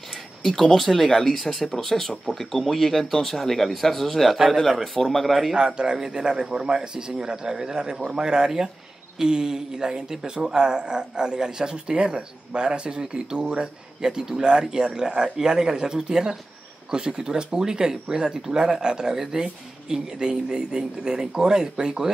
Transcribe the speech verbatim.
¿Y cómo se legaliza ese proceso? Porque ¿cómo llega entonces a legalizarse? ¿Eso se da a través de la reforma agraria? A través de la reforma, sí señor, a través de la reforma agraria, y, y la gente empezó a, a, a legalizar sus tierras, va a hacer sus escrituras y a titular y a, a, y a legalizar sus tierras con sus escrituras públicas y después a titular a, a través de, de, de, de, de la INCORA y después de ICODE.